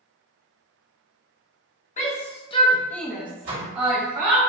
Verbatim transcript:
Mister Penis, I found